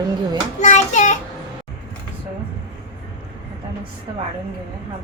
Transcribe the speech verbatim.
घेऊया सो आता मस्त वाढून घेऊया. हा